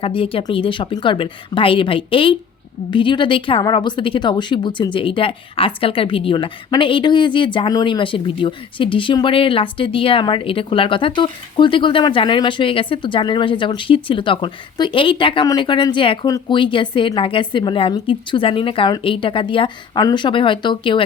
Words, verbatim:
টাকা দিয়ে কি আপনি ঈদের শপিং করবেন? ভাই রে ভাই, এই ভিডিওটা দেখে আমার অবস্থা দেখে তো অবশ্যই বুঝছেন যে এইটা আজকালকার ভিডিও না, মানে এইটা হয়ে যে জানুয়ারি মাসের ভিডিও, সে ডিসেম্বরের লাস্টে দিয়ে আমার এটা খোলার কথা, তো খুলতে খুলতে আমার জানুয়ারি মাস হয়ে গেছে। তো জানুয়ারি মাসে যখন শীত ছিল তখন, তো এই টাকা মনে করেন যে এখন কই গেছে না গেছে মানে আমি কিচ্ছু জানি না, কারণ এই টাকা দিয়া অন্য সবাই হয়তো কেউ